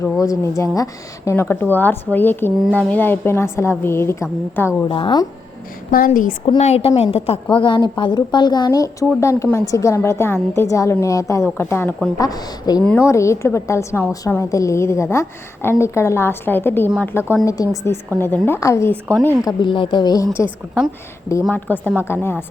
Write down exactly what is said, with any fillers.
రోజు నిజంగా నేను ఒక టూ అవర్స్ పోయే కింద మీద అయిపోయినా అసలు ఆ వేడికి అంతా కూడా. మనం తీసుకున్న ఐటమ్ ఎంత తక్కువ కానీ పది రూపాయలు కానీ చూడడానికి మంచిగా కనబడితే అంతే చాలు. నేనైతే అది ఒకటే అనుకుంటా, ఎన్నో రేట్లు పెట్టాల్సిన అవసరం అయితే లేదు కదా. అండ్ ఇక్కడ లాస్ట్లో అయితే డీమార్ట్లో కొన్ని థింగ్స్ తీసుకునేది ఉండే, అవి తీసుకొని ఇంకా బిల్ అయితే వేయించేసుకుంటాం. డీమార్ట్కి వస్తే మాకు అనే